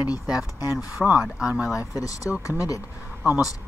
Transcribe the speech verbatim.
identity theft and fraud on my life that is still committed almost